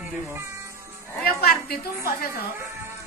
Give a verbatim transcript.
Iya party tuh kok sesok.